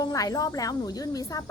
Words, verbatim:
ลงหลายรอบแล้วหนูยื่นวีซ่า